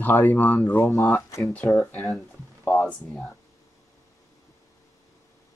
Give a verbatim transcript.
Harriman, Roma, Inter and Bosnia.